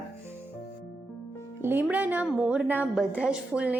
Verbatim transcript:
લીમડાના મોરના બધા જ ફૂલને